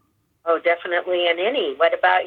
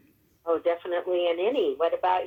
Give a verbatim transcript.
Oh, definitely an innie. What about